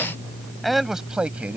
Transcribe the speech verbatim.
and was placated